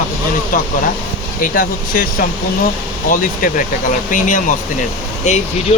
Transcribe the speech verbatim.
Stock করা। এটা হচ্ছে সম্পূর্ণ অলিভ টাইপের একটা কালার, প্রিমিয়াম মসলিনের। এই ভিডিও